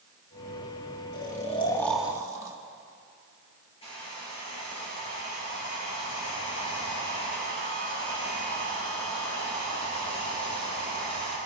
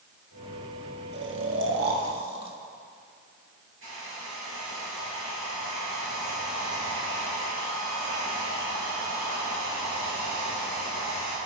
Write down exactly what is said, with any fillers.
(no speech)